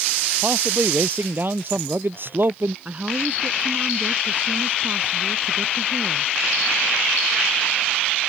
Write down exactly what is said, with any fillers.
possibly racing down some rugged slope and... I always get to on deck as soon as possible to get the hair.